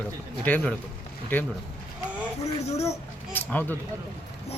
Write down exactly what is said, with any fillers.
ఇటేం చూడకు ఇటేం చూడకు అవుతుంది